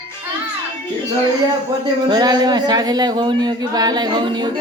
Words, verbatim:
छोरा ले साथीलाई खुवाउने हो कि बालाई खुवाउने हो